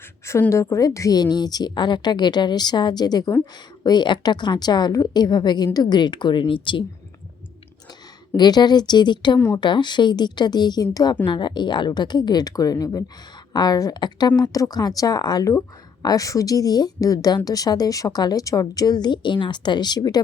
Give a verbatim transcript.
সুন্দর করে ধুয়ে নিয়েছি। আর একটা গ্রেটারের সাহায্যে দেখুন ওই একটা কাঁচা আলু এভাবে কিন্তু গ্রেট করে নিচ্ছি। গ্রেটারের যে দিকটা মোটা সেই দিকটা দিয়ে কিন্তু আপনারা এই আলুটাকে গ্রেট করে নেবেন। আর একটা মাত্র কাঁচা আলু আর সুজি দিয়ে দুর্দান্ত স্বাদের সকালে চটজলদি এই নাস্তা রেসিপিটা